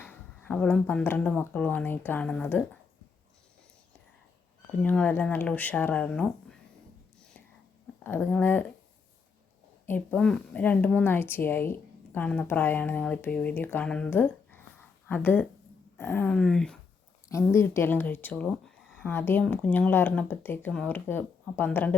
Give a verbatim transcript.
അവളും പന്ത്രണ്ട് മക്കളുമാണ് ഈ കാണുന്നത്. കുഞ്ഞുങ്ങളെല്ലാം നല്ല ഉഷാറായിരുന്നു. അതുങ്ങൾ ഇപ്പം രണ്ട് മൂന്നാഴ്ചയായി കാണുന്ന പ്രായമാണ് നിങ്ങളിപ്പോൾ ഈ വീഡിയോ കാണുന്നത്. അത് എന്ത് കിട്ടിയാലും കഴിച്ചോളും. ആദ്യം കുഞ്ഞുങ്ങൾ അറിഞ്ഞപ്പോഴത്തേക്കും അവർക്ക് പന്ത്രണ്ട്